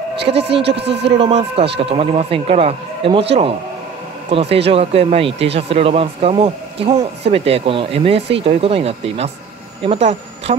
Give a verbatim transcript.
地下鉄に直通するロマンスカーしか止まりませんから、えもちろんこの成城学園前に停車するロマンスカーも基本全てこの エムエスイー ということになっています。また